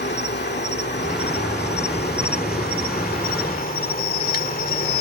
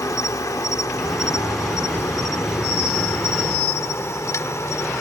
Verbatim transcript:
(no speech)